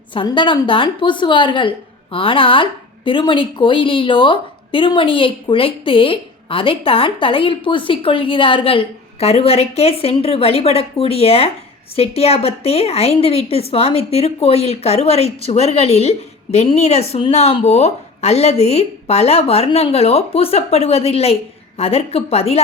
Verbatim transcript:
சந்தனம்தான் பூசுவார்கள். ஆனால் திருமணி கோயிலிலோ திருமணியை குழைத்து அதைத்தான் தலையில் பூசிக்கொள்கிறார்கள். கருவறைக்கே சென்று வழிபடக்கூடிய செட்டியாபத்து ஐந்து வீட்டு சுவாமி திருக்கோயில் கருவறை சுவர்களில் வெண்ணிற சுண்ணாம்போ அல்லது பல வர்ணங்களோ பூசப்படுவதில்லை. அதற்கு பதிலாக